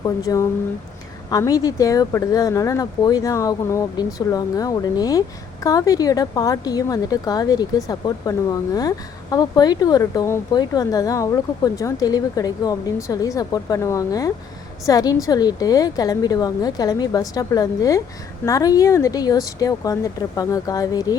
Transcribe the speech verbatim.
கொஞ்சம் அமைதி தேவைப்படுது, அதனால் நான் போய் தான் ஆகணும் அப்படின்னு சொல்லுவாங்க. உடனே காவேரியோட பாட்டியும் வந்துட்டு காவேரிக்கு சப்போர்ட் பண்ணுவாங்க. அவள் போயிட்டு வரட்டும், போயிட்டு வந்தால் தான் அவளுக்கும் கொஞ்சம் தெளிவு கிடைக்கும் அப்படின்னு சொல்லி சப்போர்ட் பண்ணுவாங்க. சரின்னு சொல்லிட்டு கிளம்பிடுவாங்க. கிளம்பி பஸ் ஸ்டாப்பில் வந்து நிறைய வந்துட்டு யோசிச்சுட்டே உட்காந்துட்டு இருப்பாங்க காவேரி.